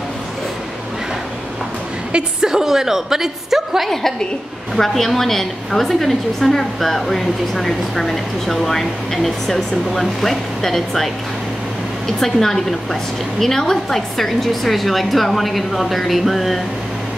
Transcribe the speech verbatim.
It's so little, but it's still quite heavy. I brought the M one in. I wasn't gonna juice on her, but we're gonna juice on her just for a minute to show Lauren. And it's so simple and quick that it's like, it's like not even a question. You know, with like certain juicers, you're like, do I wanna get it all dirty? Blah.